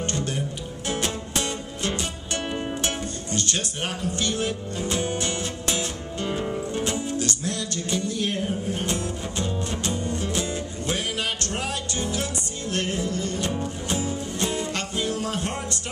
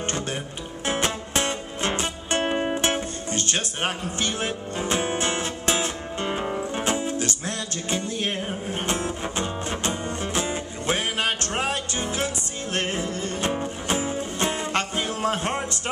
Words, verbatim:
too bad. It's just that I can feel it. There's magic in the air. And when I try to conceal it, I feel my heart start